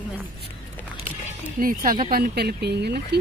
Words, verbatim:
नहीं सादा पानी पहले पियेंगे ना।